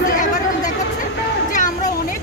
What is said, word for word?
দেখাচ্ছে যে আমরা অনেক